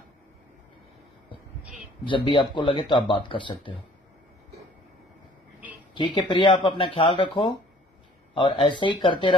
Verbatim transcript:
जब भी आपको लगे तो आप बात कर सकते हो। ठीक है प्रिया, आप अपना ख्याल रखो और ऐसे ही करते रहो।